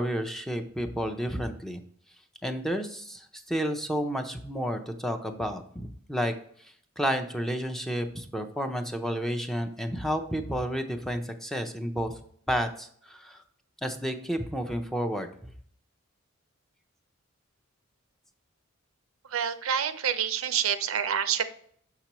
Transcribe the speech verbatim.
Careers shape people differently. And there's still so much more to talk about, like client relationships, performance evaluation, and how people redefine success in both paths as they keep moving forward. Well, client relationships are actually